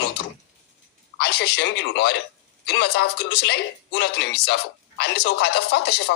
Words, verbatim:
ሞትሩ አልሸሸም ቢሉ ነው አይደል ግን መጽሐፍ ቅዱስ ላይ እውነት ነው የሚጻፈው አንድ ሰው ካጠፋ ተሸፋ